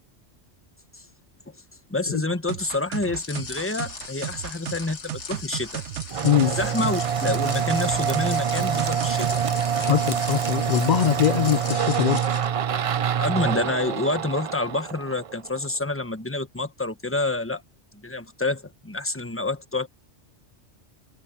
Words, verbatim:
بس زي ما انت قلت الصراحه، هي اسكندريه هي احسن حاجه فيها ان انت بتروح في الشتاء. مم. الزحمه وال- والمكان نفسه، جمال المكان بالذات في الشتاء حصل حصل، والبحر هتلاقيه اجمل في الشتاء برضه. اجمل. ده انا وقت ما رحت على البحر كان في راس السنه لما الدنيا بتمطر وكده، لا الدنيا مختلفه، من احسن الوقت تقعد